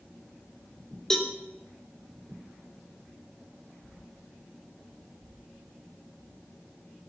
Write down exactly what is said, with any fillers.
(no speech)